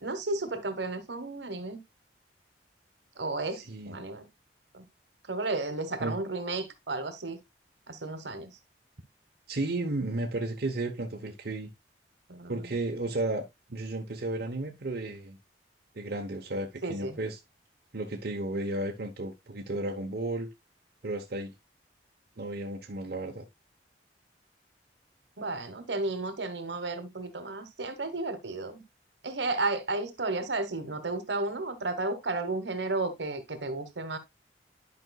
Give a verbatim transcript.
No, sí, Supercampeones fue un anime. O es un Sí. anime. Creo que le, le sacaron un remake o algo así hace unos años. Sí, me parece que ese de pronto fue el que vi. Ah, Porque, o sea, yo, yo empecé a ver anime, pero de, de grande, o sea, de sí, pequeño, sí. pues, lo que te digo, veía de pronto un poquito de Dragon Ball, pero hasta ahí, no veía mucho más, la verdad. Bueno, te animo, te animo a ver un poquito más. Siempre es divertido. Es que hay, hay historias, ¿sabes? Si no te gusta uno, trata de buscar algún género que, que te guste más.